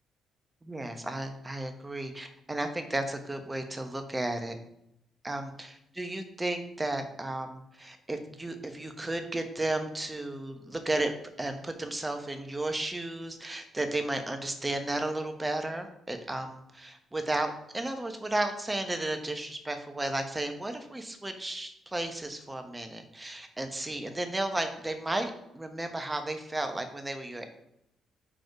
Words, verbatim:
Yes, I I agree, and I think that's a good way to look at it. Um, do you think that, um, if you if you could get them to look at it p and put themselves in your shoes, that they might understand that a little better? It, um, without in other words, without saying it in a disrespectful way, like saying, "What if we switch places for a minute and see?" And then they'll, like they might remember how they felt like when they were your